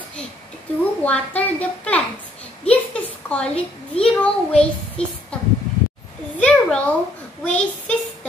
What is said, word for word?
to water the plants. This is called zero waste system. Zero waste system